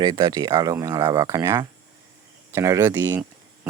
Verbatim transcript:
ပရိသတ်တွေအားလုံးမင်္ဂလာပါခင်ဗျာကျွန်တော်တို့ဒီ